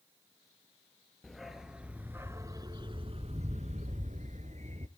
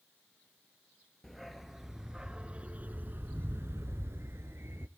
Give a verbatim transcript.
(no speech)